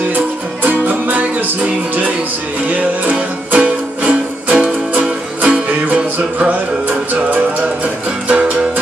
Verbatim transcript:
a magazine daisy, yeah. He was a private eye.